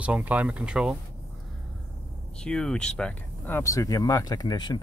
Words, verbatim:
On climate control, huge spec, absolutely immaculate condition.